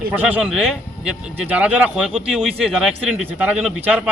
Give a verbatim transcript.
প্রশাসন রে যে যারা যারা ক্ষয়ক্ষতি হয়েছে, যারা অ্যাক্সিডেন্ট হয়েছে, তারা যেন বিচার